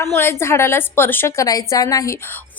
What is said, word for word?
त्यामुळे झाडाला स्पर्श करायचा नाही.